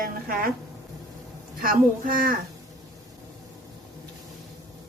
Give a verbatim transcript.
นะคะขาหมูค่ะ